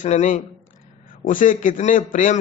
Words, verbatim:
कृष्ण ने उसे कितने प्रेम